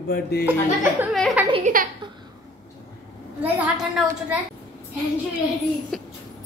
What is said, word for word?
Birthday मेरा नहीं है। हाथ ठंडा हो चुका है।